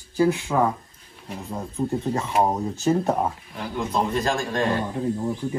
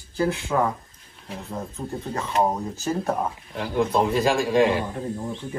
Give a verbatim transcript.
真实啊，呃，做的做的好，有筋的啊。嗯，有走下下来嘞。啊，这个油做的。